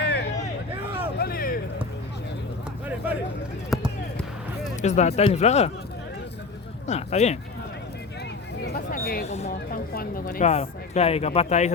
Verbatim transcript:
¿Está, está inflada? Ah, está bien. Lo que pasa es que como están jugando con claro, eso. Claro, y capaz está ahí.